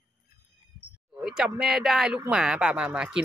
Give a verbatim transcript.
โอ้ยจำแม่ได้ลูกหมาป่ะมามากิน